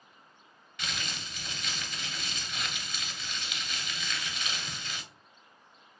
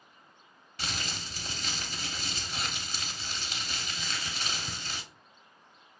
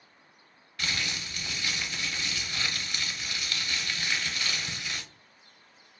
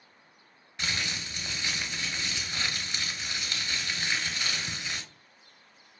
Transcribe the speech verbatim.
(no speech)